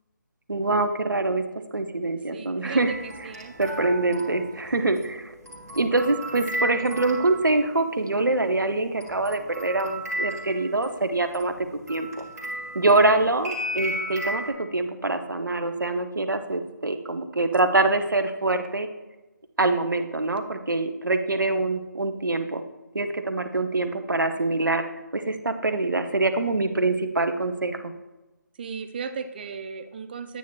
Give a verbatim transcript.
Wow, qué raro, estas coincidencias Sí, son fíjate que sí. sorprendentes. Entonces, pues, por ejemplo, un consejo que yo le daría a alguien que acaba de perder a un ser querido sería tómate tu tiempo. Llóralo, este, y tómate tu tiempo para sanar, o sea, no quieras, este, como que tratar de ser fuerte al momento, ¿no? Porque requiere un, un tiempo. Tienes que tomarte un tiempo para asimilar, pues, esta pérdida. Sería como mi principal consejo. Sí, fíjate que un consejo